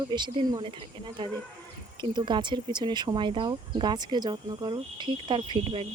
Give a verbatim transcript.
বেশি দিন মনে থাকে না তাদের, কিন্তু গাছের পিছনে সময় দাও, গাছকে যত্ন করো, ঠিক তার ফিডব্যাক